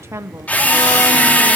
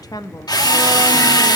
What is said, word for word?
tremble.